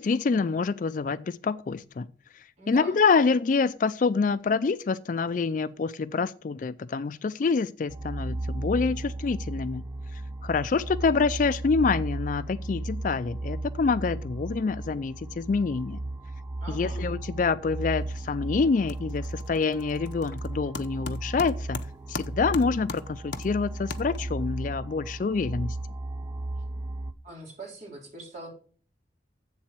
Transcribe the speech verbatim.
действительно может вызывать беспокойство. Да, Иногда аллергия способна продлить восстановление после простуды, потому что слизистые становятся более чувствительными. Хорошо, что ты обращаешь внимание на такие детали. Это помогает вовремя заметить изменения. Если ага. у тебя появляются сомнения или состояние ребенка долго не улучшается, всегда можно проконсультироваться с врачом для большей уверенности. А, ну спасибо, теперь стало